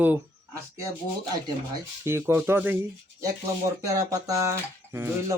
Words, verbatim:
আজকে বহুত আইটেম ভাই কি কত দেখি এক নম্বর পেরা পাতা দুই